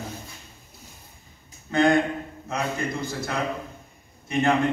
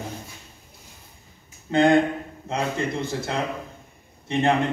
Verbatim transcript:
मैं भारतीय दूरसंचार की नामी